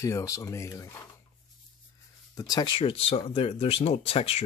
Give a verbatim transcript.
feels amazing. The texture itself, there, there's no texture